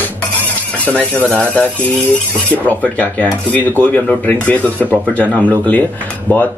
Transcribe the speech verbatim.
तो मैं इसमें बता रहा था कि उसके प्रॉफिट क्या क्या है, क्योंकि कोई भी हम लोग ड्रिंक पिए तो उसके प्रॉफिट जानना हम लोग के लिए बहुत